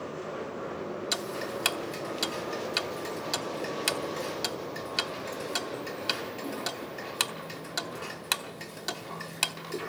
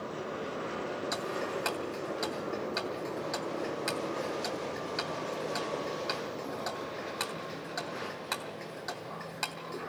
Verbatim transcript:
(no speech)